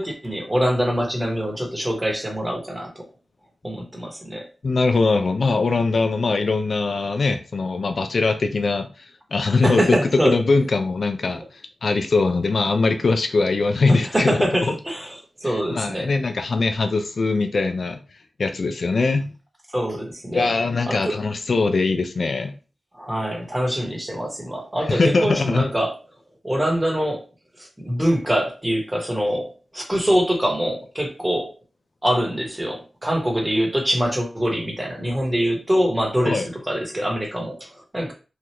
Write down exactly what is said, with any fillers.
にオランダの街並みをちょっと紹介してもらおうかなと思ってますね。なるほど、なるほど。まあ、オランダの、まあ、いろんなね、その、まあ、バチェラー的な、あの、独特の文化もなんかありそうなので、まあ、あんまり詳しくは言わないですけども。そうですね。まあね、なんか、はめ外すみたいなやつですよね。そうですね。いやー、なんか楽しそうでいいですね。はい、楽しみにしてます、今。あと結婚式なんか、オランダの文化っていうか、その、服装とかも結構あるんですよ。韓国で言うとチマチョゴリみたいな。日本で言うと、まあドレスとかですけど、はい、アメリカも。なんか